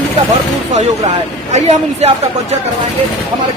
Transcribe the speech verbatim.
का भरपूर सहयोग रहा है। आइए हम इनसे आपका परिचय करवाएंगे। हमारे